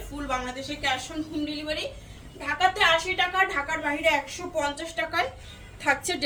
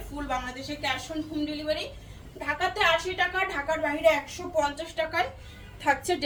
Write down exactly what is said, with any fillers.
ফুল বাংলাদেশে cash on home delivery. ঢাকাতে আশি টাকা, ঢাকার বাইরে একশো পঞ্চাশ টাকায় থাকছে।